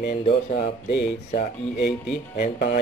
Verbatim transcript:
Mendoza update sa E A T and pang